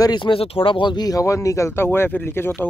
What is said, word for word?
अगर इसमें से थोड़ा बहुत भी हवा निकलता हुआ या फिर लीकेज होता हुआ